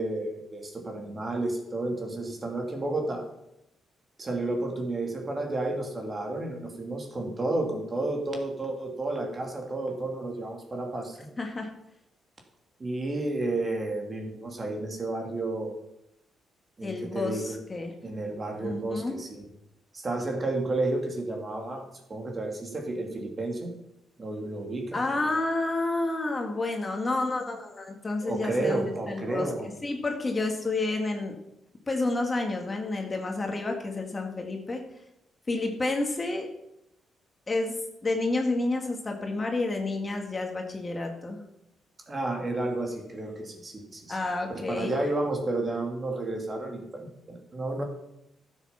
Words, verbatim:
de, de esto para animales y todo. Entonces, estando aquí en Bogotá, salió la oportunidad de irse para allá y nos trasladaron y nos fuimos con todo, con todo, todo, todo, toda la casa, todo, todo, nos llevamos para Pasto. Y eh, vivimos ahí en ese barrio. El Bosque. Digo, en el barrio uh-huh. El Bosque, sí. Estaba cerca de un colegio que se llamaba, supongo que todavía existe, el Filipencio, ¿lo, lo ubicas? Ah, bueno, no, no, no, no, entonces o ya creo, sé dónde está el creo. Bosque. Sí, porque yo estudié en el, pues unos años, ¿no? En el de más arriba, que es el San Felipe. Filipense es de niños y niñas hasta primaria y de niñas ya es bachillerato. Ah, era algo así, creo que sí, sí, sí. sí. Ah, ok. Pues para allá íbamos, pero ya nos regresaron y bueno, no, no.